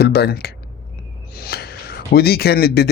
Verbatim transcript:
في البنك. ودي كانت بداية